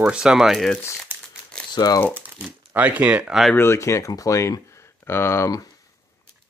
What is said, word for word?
or semi-hits. So I can't, I really can't complain. Um,